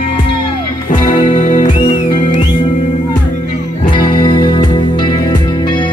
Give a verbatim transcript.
(no speech)